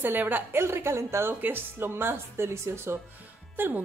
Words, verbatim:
celebra el recalentado, que es lo más delicioso del mundo.